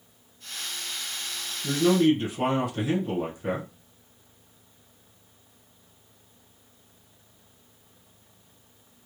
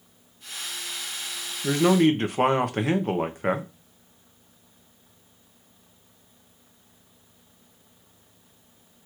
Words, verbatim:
There's no need to fly off the handle like that.